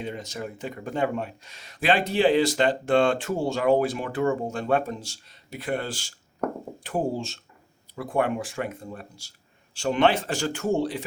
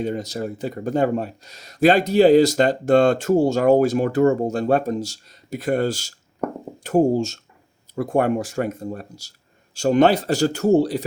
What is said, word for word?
they're necessarily thicker, but never mind. The idea is that the tools are always more durable than weapons because tools require more strength than weapons. So knife as a tool, if